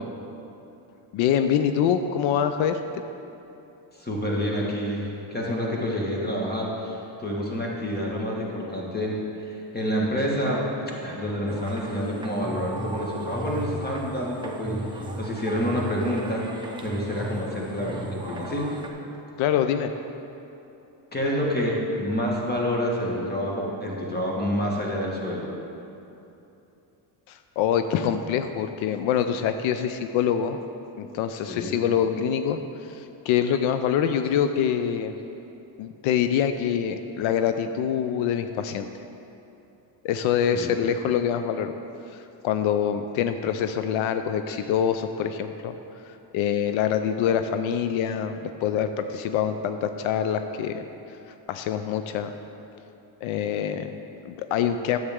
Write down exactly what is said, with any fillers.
Bien, bien, ¿y tú? ¿Cómo vas, Javier? ¿Qué- Súper bien aquí, que hace un ratico llegué a trabajar. Tuvimos una actividad lo más importante en la empresa, donde nos estaban enseñando cómo valorar un poco nuestro trabajo. Bueno, nos estaban dando un poco y nos hicieron una pregunta. Me gustaría como hacértela a ver qué te opinas, ¿sí? Claro, dime. ¿Qué es lo que más valoras en un trabajo, en tu trabajo más allá del sueldo? Oh, qué complejo, porque, bueno, tú sabes que yo soy psicólogo, entonces soy Sí, psicólogo clínico. ¿Qué es lo que más valoro? Yo creo que te diría que la gratitud de mis pacientes. Eso debe ser sí, lejos lo que más valoro. Cuando tienen procesos largos, exitosos, por ejemplo. Eh, la gratitud de la familia, después de haber participado en tantas charlas que hacemos muchas. Eh, hay, quedan